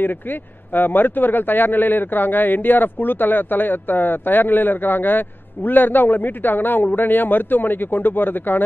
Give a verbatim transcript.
இருக்கு. மருத்துவர்கள் தயார் நிலையில் இருக்கிறாங்க, என்டிஆர்எஃப் குழு தயார் நிலையில் இருக்கிறாங்க. உள்ள இருந்து அவங்களை மீட்டுட்டாங்கன்னா அவங்க உடனே மருத்துவமனைக்கு கொண்டு போறதுக்கான